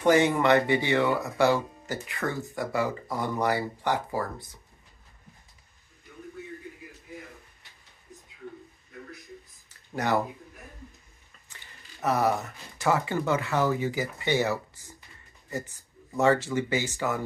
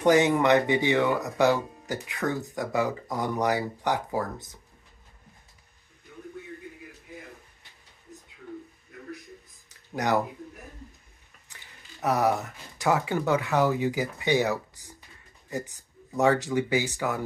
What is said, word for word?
playing my video about the truth about online platforms. The only way you're going to get a payout is through memberships. Now, uh, talking about how you get payouts, it's largely based on